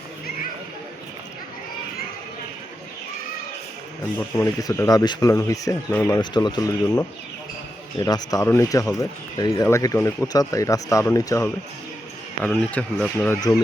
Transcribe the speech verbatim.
বর্তমানে কিছুটা রাবিশ ফেলানো হয়েছে আপনার মানুষ চলাচলের জন্য। এই রাস্তা আরও নিচে হবে, এই এলাকাটি অনেক উঁচা, তাই রাস্তা আরও নিচে হবে। আরও নিচে হলে আপনারা জমি